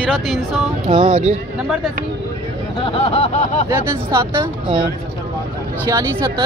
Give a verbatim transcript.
zero तीन सौ हाँ आगे नंबर दसी तीन सौ सत्त छियाली सत्तर